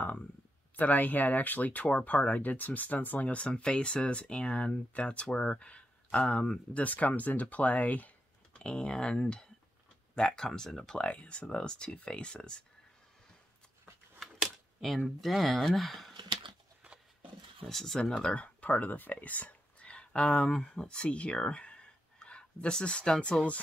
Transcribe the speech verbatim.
um, that I had actually tore apart. I did some stenciling of some faces, and that's where um, this comes into play, and that comes into play. So those two faces. And then this is another part of the face. Um, let's see here. This is stencils